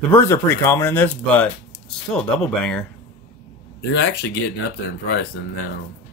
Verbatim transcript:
The birds are pretty common in this, but still a double banger. They're actually getting up there in price and now.